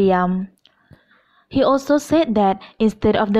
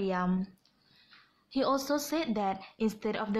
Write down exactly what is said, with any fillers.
He also said that instead of the